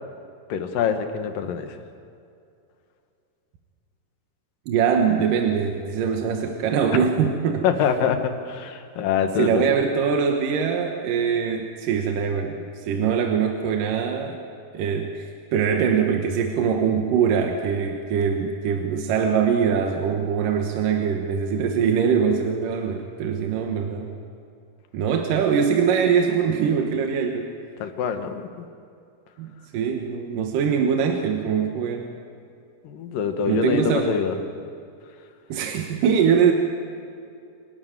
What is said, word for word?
pero sabes a quién le pertenece. Ya depende, si esa persona es cercana o no. Ah, Si la voy a entonces, ver todos los días, eh, sí, se la devuelvo. Si no la conozco de nada, eh, pero depende, porque si es como un cura que, que, que salva vidas o como una persona que necesita ese dinero, igual se lo voy a devolver. Pero si no, en verdad. No, chao, yo sé que nadie haría eso por mí, ¿por qué lo haría yo? tal cual, ¿no? Sí, no, no soy ningún ángel, como que, weón. Sobre todo, No yo tengo necesito esa. más ayuda. Sí, yo ne-